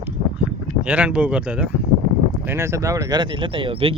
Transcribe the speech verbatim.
હેરાન બહુ કરતા હતા. એના સાહેબ આપણે ઘરેથી લેતા આવ્યા ભેગી